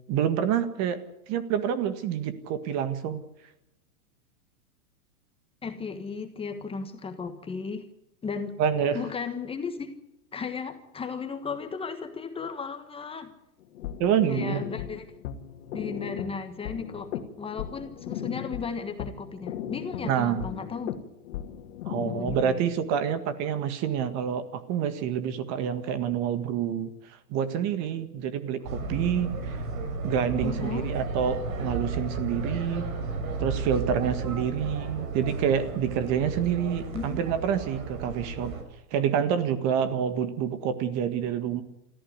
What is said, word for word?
Belum pernah kayak Tia udah pernah belum sih gigit kopi langsung? F Y I, Tia kurang suka kopi. Dan Pernah nggak? bukan ini sih, kayak kalau minum kopi itu nggak bisa tidur malamnya. Emang Kayak iya. udah di- dihindarin aja ini kopi. Walaupun susunya lebih banyak daripada kopinya. Bingung ya kenapa? Nah, Nggak tahu. oh berarti sukanya pakainya mesin ya. Kalau aku nggak sih, lebih suka yang kayak manual brew. Buat sendiri, jadi beli kopi, grinding sendiri Mm-mm. atau ngalusin sendiri, terus filternya sendiri. Jadi kayak dikerjanya sendiri. Hampir nggak pernah sih ke cafe shop. Kayak di kantor juga bawa bu- bubuk kopi jadi dari rumah,